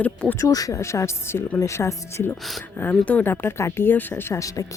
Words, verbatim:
প্রচুর শ্বাস ছিল, মানে শ্বাস ছিল। আমি তো ডাবটা কাটিয়ে শ্বাসটা